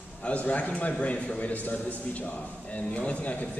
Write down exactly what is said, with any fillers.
I was racking my brain for a way to start this speech off, and the only thing I could think